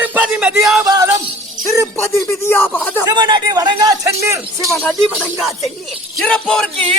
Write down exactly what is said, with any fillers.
திருப்பதி மெதியாபாதம் திருப்பதி மெதியாபாதம் சிவனடி வணங்கா சென்னீர் சிவனடி வணங்கா சென்னீர் சிறப்போருக்கு